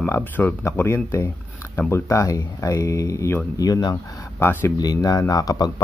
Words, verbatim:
ma-absorb na kuryente ng voltahe ay iyon. Iyon ang possibly na nakakapag